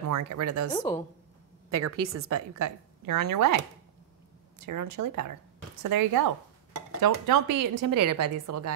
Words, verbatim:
more and get rid of those Ooh. bigger pieces, but you've got, you're on your way to your own chili powder. So there you go. Don't, don't be intimidated by these little guys.